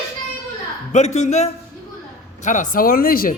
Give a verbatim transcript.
Bir kunda qara, savolni eshit.